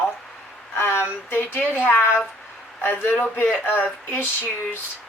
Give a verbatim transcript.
Um, they did have a little bit of issues